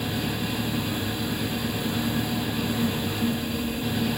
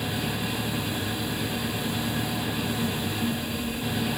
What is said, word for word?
(no speech)